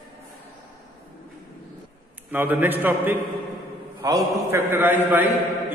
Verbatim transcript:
Now the next topic, how to factorize by